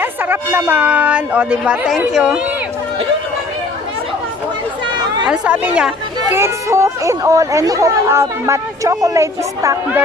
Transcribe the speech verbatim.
Eh, sarap naman. O, diba? Thank you. Ano sabi niya? Kids hope in all and hope out, but chocolate is stuck there.